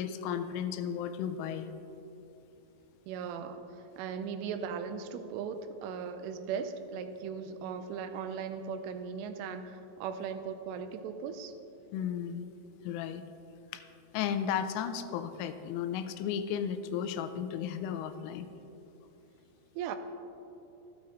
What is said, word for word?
It's confidence in what you buy. Yeah, and maybe a balance to both uh, is best, like use offline online for convenience and offline for quality purpose. Hmm, right. And that sounds perfect. You know, next weekend let's go shopping together offline. Yeah,